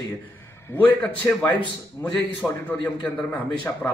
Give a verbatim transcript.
चाहिए, वो एक अच्छे वाइब्स मुझे इस ऑडिटोरियम के अंदर में हमेशा प्राप्त